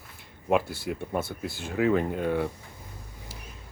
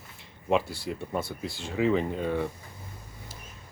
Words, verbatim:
вартість п'ятнадцять тисяч гривень.